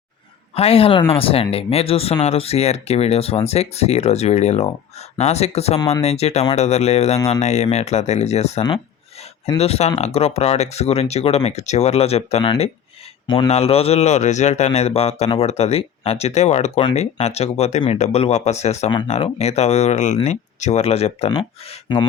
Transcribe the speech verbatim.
Hi hello నమస్తే అండి. మీరు చూస్తున్నారు సిఆర్కే వీడియోస్ వన్ సిక్స్. ఈరోజు వీడియోలో నాసిక్కు సంబంధించి టమాటా ధరలు ఏ విధంగా ఉన్నాయి ఏమి ఎట్లా తెలియజేస్తాను. హిందుస్థాన్ అగ్రో ప్రోడక్ట్స్ గురించి కూడా మీకు చివరిలో చెప్తానండి. మూడు నాలుగు రోజుల్లో రిజల్ట్ అనేది బాగా కనబడుతుంది. నచ్చితే వాడుకోండి, నచ్చకపోతే మీ డబ్బులు వాపస్ చేస్తామంటున్నారు. మిగతా వివరాలన్నీ చివరిలో చెప్తాను. ఇంకా